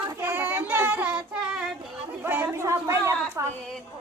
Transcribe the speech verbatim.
Oke,